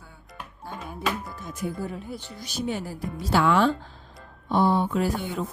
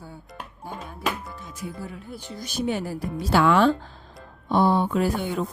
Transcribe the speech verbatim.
나면 안 되니까 다 제거를 해 주시면 됩니다. 어, 그래서 이렇게